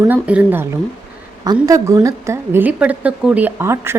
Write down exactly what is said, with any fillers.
குணம் இருந்தாலும் அந்த குணத்தை வெளிப்படுத்தக்கூடிய ஆற்றல்